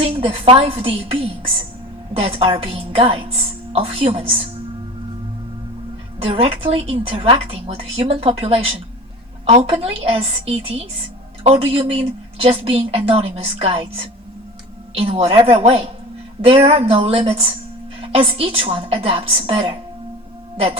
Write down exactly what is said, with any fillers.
the five D beings that are being guides of humans, directly interacting with human population, openly as E Ts, or do you mean just being anonymous guides? In whatever way, there are no limits, as each one adapts better. That